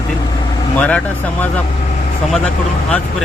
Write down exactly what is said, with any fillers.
मराठा समाजा समाजाकडून आजपर्यंत